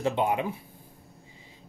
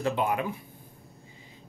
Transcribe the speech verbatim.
the bottom.